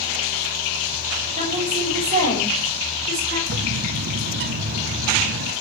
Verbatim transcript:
Nothing seemed the same. Just happened.